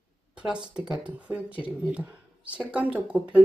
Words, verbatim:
플라스틱 같은 후육질입니다. 색감 좋고 편